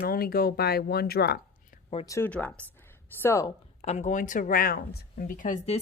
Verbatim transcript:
only go by one drop or two drops. So I'm going to round, and because this